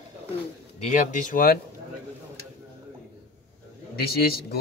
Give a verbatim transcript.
Do you have this one? This is good.